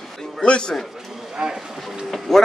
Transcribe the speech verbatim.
Listen. What